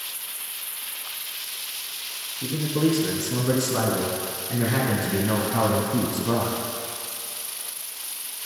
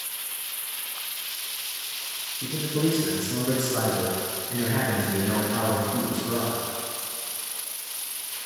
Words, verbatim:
Even the policemen slumbered slyly, and there happened to be no crowd of thieves abroad.